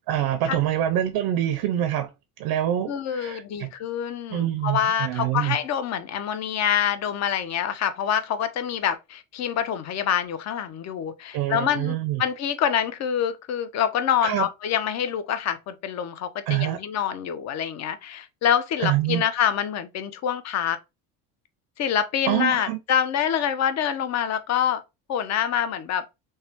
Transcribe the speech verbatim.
อ่า ปฐมพยาบาลเบื้องต้นดีขึ้นไหมครับ? แล้ว คือดีขึ้น อืม เพราะว่าอืเขาก็ให้ม ดมเหมือนแอมโมเนีย ดม อะไรอย่างเงี้ยอะค่ะ เพราะว่าเขาก็จะมีแบบทีมปฐมพยาบาลอยู่ข้างหลังอยู่ อืแล้วมัน มันม พีกกว่านั้น คือ คือเราก็นอนเนาะ ครับ เขายังไม่ให้ลุกอะค่ะ คนเป็นลมเขาก็อจะะฮยังให้ะ นอนอยู่ อะไรอย่างเงี้ย แล้วศิลปินอา อะค่ะ มันเหมือนเป็นช่วงพัก ศิลปินอ๋อ น่ะครับ จำได้เลยว่าเดินลงมา แล้วก็โผล่หน้ามาเหมือนแบบ